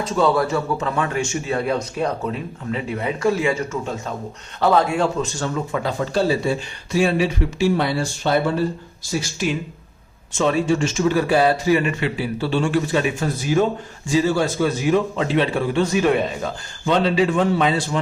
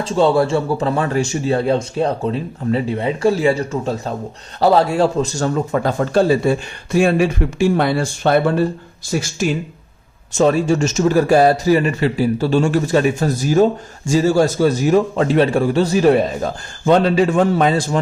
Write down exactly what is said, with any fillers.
चुका होगा, जो हमको प्रमाण रेशियो दिया गया उसके अकॉर्डिंग हमने डिवाइड कर लिया जो टोटल था वो। अब आगे का प्रोसेस हम लोग फटाफट कर लेते हैं। Three hundred fifteen minus five hundred sixteen sorry जो डिस्ट्रीब्यूट करके आया थ्री हंड्रेड फिफ्टीन, तो दोनों के बीच का डिफरेंस जीरो, जीरो का स्क्वायर जीरो और डिवाइड करोगे तो जीरो आएगा। One hundred one minus one